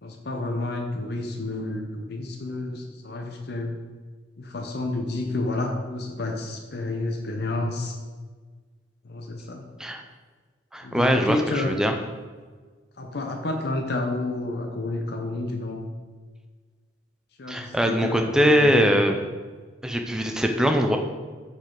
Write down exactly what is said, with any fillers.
pense pas vraiment à un tourisme, le tourisme, ce sera juste euh, une façon de dire que voilà, vous participez à une expérience. Donc, c'est ça. Bien Ouais, je vois ce que tu veux dire. peut-être à part, à part Atlanta ou à Caroline, Caroline du Nord, tu as Euh, de mon visité côté, d'autres. euh, j'ai pu visiter plein d'endroits.